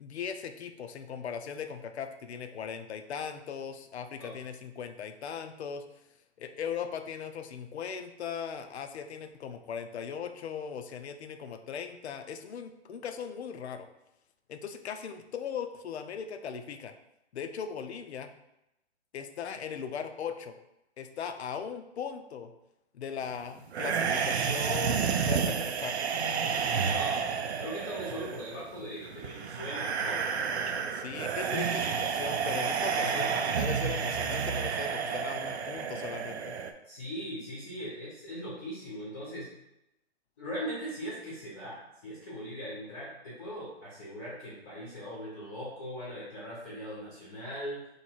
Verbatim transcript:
diez equipos en comparación de CONCACAF, que tiene cuarenta y tantos, África tiene cincuenta y tantos, Europa tiene otros cincuenta, Asia tiene como cuarenta y ocho, Oceanía tiene como treinta. Es muy, un caso muy raro. Entonces casi todo Sudamérica califica. De hecho, Bolivia está en el lugar ocho. Está a un punto de la clasificación. Sí, qué triste situación, pero en esta ocasión debe ser emocionante para ustedes porque están a un punto solamente. Sí, sí, sí, es, es loquísimo. Entonces, realmente si es que se da, si es que Bolivia entra, te puedo asegurar que el país se va a volver loco, van a declarar feriado nacional.